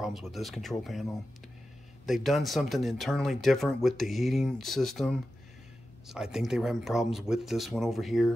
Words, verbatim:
problems with this control panel. They've done something internally different with the heating system. I think they were having problems with this one over here.